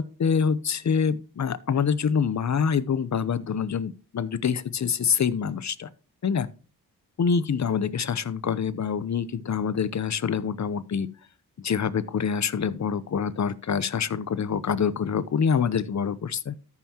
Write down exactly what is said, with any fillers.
তে হচ্ছে আ আমাদের জন্য মা এবং বাবা দোনোজন মানে দুই টাই হচ্ছে সে সেইম মানুষটা। তাই না? উনিই কিন্তু আমাদেরকে শাসন করে বা উনিই কিন্তু আমাদেরকে আসলে মোটামুটি যেভাবে করে আসলে বড় করা দরকার, শাসন করে হোক, আদর করে হোক, উনি আমাদেরকে বড় করছে।